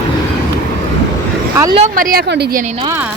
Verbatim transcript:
ಅಲ್ಲೋಗಿ ಮರಿ ಹಾಕೊಂಡಿದ್ಯಾ ನೀನು?